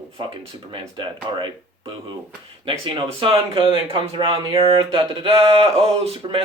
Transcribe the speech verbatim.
fucking Superman's dead. All right, boo-hoo. Next thing you know, the sun then comes around the earth, da-da-da-da, oh, Superman